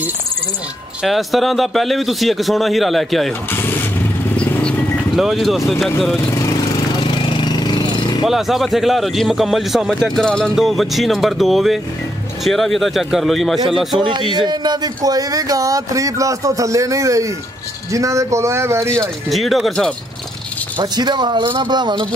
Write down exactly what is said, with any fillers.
इस तरह का पहले भी तुसी एक सोना हीरा लैके आए हो। लो जी दोस्तों चेक करो जी, भला साहब इत्थे खिलारो जी मुकम्मल जिसामा चेक करा लन दो। वच्छी नंबर दो वे, चेहरा भी चेक कर लो जी माशाल्लाह सोहनी चीज है। इन्हां दी कोई भी गां तीन प्लस तो थल्ले नहीं रही जिन्हां दे कोलों ए वैड़ी आई जी। डॉक्टर साहब अच्छी दे हाल ना भरावां